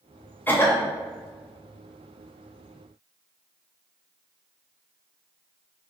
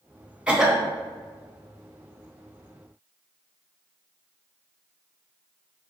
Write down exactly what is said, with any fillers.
(no speech)